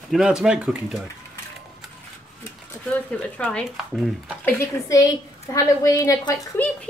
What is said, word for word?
Do you know how to make cookie dough? I thought I'd give it a try. Mm. As you can see, the Halloween are quite creepy.